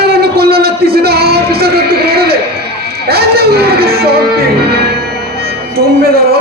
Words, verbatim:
ಕೊಳ್ಳ ನತ್ತಿಸಿದ ಆ ವಿಷ ಕಟ್ಟುಕೊಳ್ಳದೆ ತುಂಬಿದ